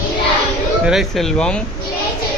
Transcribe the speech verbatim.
நிறை செல்வம்